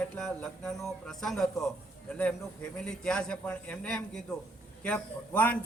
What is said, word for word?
એટલા લગ્નનો પ્રસંગ હતો એટલે એમનું ફેમિલી ત્યાં છે, પણ એમને એમ કીધું કે ભગવાન